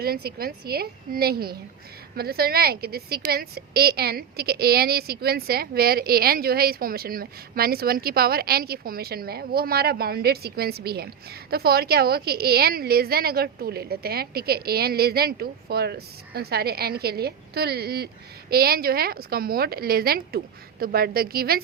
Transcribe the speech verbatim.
Sequence ये नहीं है। मतलब समझ में आया कि दिस सीक्वेंस ए एन, ठीक है, ए एन ये सीक्वेंस है वेयर ए एन जो है इस फॉर्मेशन में माइनस वन की पावर एन की फॉर्मेशन में है, वो हमारा बाउंडेड सीक्वेंस भी है। तो फॉर क्या होगा कि ए एन लेस देन अगर टू ले लेते हैं, ठीक है, A N less than to for सारे एन के लिए, तो ए एन जो है उसका मोड लेस देन टू, तो बट द गिवन